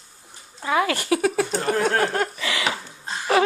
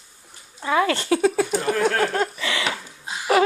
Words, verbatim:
Ay.